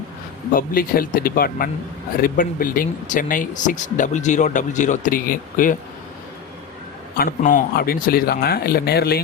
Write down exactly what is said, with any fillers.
Public health department, ribbon building, Chennai six double zero double zero த்ரீக்கு அனுப்பணும் அப்படின்னு சொல்லியிருக்காங்க. இல்லை நேர்லையும்